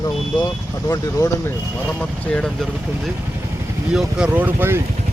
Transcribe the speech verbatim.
ఉందో అటువంటి రోడ్డుని మరమ్మతు చేయడం జరుగుతుంది. ఈ యొక్క రోడ్డుపై